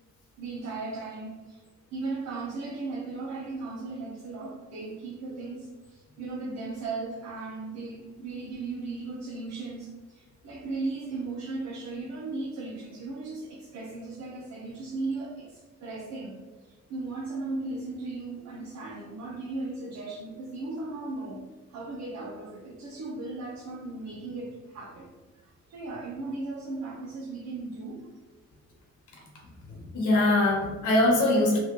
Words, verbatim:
the entire time. Even a counselor can help a lot. I think counselor helps a lot. They keep your things, you know, with themselves, and they really give you really good solutions. Like release emotional pressure. You don't need solutions. You know, you're just expressing. Just like I said, you just need your expressing. You want someone who will listen to you, understanding, not give you any suggestion, because you somehow know how to get out of it. It's just your will that's not making it happen. So yeah, you know, these are some practices we can do. Yeah, I also used